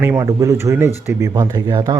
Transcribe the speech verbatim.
પાણીમાં ડૂબેલું જોઈને જ તે બેભાન થઈ ગયા હતા